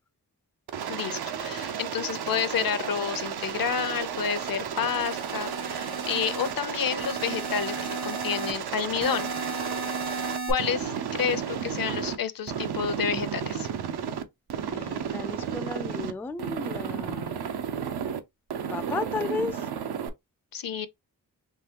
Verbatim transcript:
Listo. Entonces puede ser arroz integral, puede ser pasta, eh, o también los vegetales que contienen almidón. ¿Cuáles crees tú que sean los, estos tipos de vegetales? Vegetales con almidón, la papa tal vez. Sí,